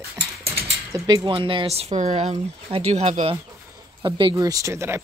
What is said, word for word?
the big one there's for, um, I do have a, a big rooster that I